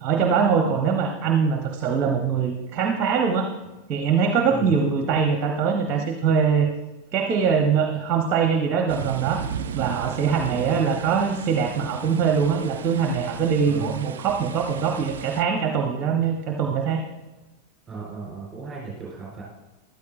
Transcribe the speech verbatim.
ở trong đó thôi. Còn nếu mà anh mà thật sự là một người khám phá luôn á, thì em thấy có rất nhiều người Tây người ta tới, người ta sẽ thuê các cái homestay hay gì đó gần gần đó, và họ sẽ hàng ngày á, là có xe đạp mà họ cũng thuê luôn á, là cứ hàng ngày họ cứ đi một một góc một góc một góc gì cả tháng cả tuần gì đó, cả tuần cả tháng. Ờ, ờ, ờ, cũng hay là kiểu khám phá